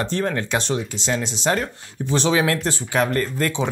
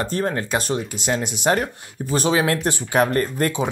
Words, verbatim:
en el caso de que sea necesario, y pues obviamente su cable de corriente